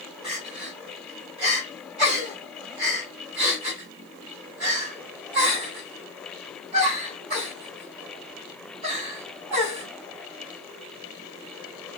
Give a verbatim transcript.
(no speech)